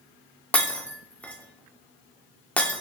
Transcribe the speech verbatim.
(no speech)